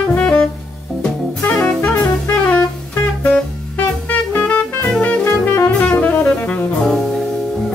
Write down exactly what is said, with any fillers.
(no speech)